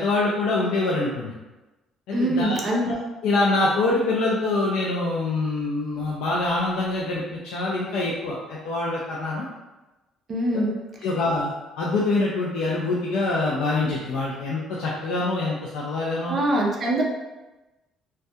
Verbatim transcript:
వాళ్ళు కూడా ఉండేవారనుకోండి. అయితే దా హుహు. అంతే. ఇలా నా తోటి పిల్లలతో నేను హ్మ్, బాగా ఆనందంగా గడిపిన క్షణాలు ఇంకా ఎక్కువ పెద్దవాళ్ళ కన్నాను. హ్మ్. ఇదొక అద్భుతమైనటువంటి అనుభూతిగా భావించొచ్చు. వాళ్ళకి ఎంత చక్కగానో, ఎంత సరదాగానో ఆ! చంద